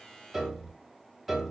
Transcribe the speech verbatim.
(no speech)